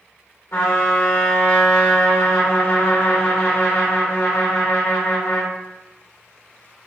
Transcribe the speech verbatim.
(no speech)